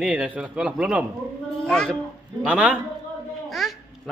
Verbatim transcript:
Nih, sudah sekolah belum, Om? Nama?